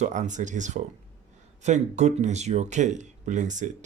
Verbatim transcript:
answered his phone. "Thank goodness you're okay," Boleng said.